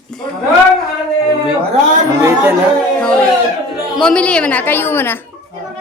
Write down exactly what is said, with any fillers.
मम्मीले ये म्हणा काय येऊ म्हणा.